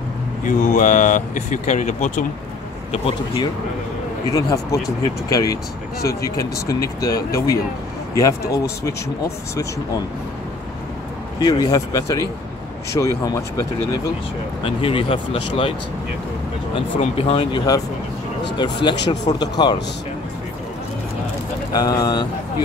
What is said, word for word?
You, uh, if you carry the bottom, the bottom here, you don't have bottom here to carry it, so you can disconnect the, the wheel. You have to always switch him off, switch him on. Here you have battery, show you how much battery level, and here you have flashlight, and from behind you have a reflection for the cars. Uh, you